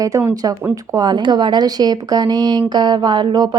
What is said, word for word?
అయితే ఉంచ ఉంచుకోవాలి. ఇంకా వడల షేప్ కానీ ఇంకా లోపల